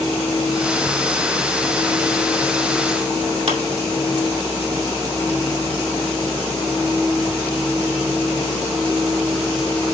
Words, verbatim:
(no speech)